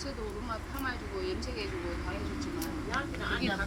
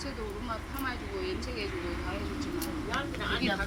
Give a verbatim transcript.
그래도 엄마 파마해주고 염색해주고 다 해줬지만